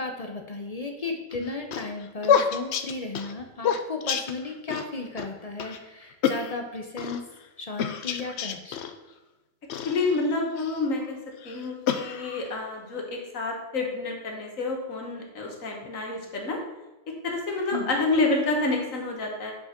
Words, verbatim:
बात और बताइए कि डिनर टाइम पर फ़ोन फ्री रहना आपको पर्सनली क्या फ़ील कराता है? ज़्यादा प्रेज़ेंस, शांति या कनेक्शन? एक्चुअली मतलब मैं कह सकती हूँ कि अ, जो एक साथ डिनर करने से और फ़ोन उस टाइम पे ना यूज़ करना, एक तरह से मतलब हुँ। अलग लेवल का कनेक्शन हो जाता है।